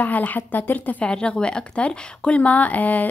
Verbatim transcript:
لحتى ترتفع الرغوة أكتر. كل ما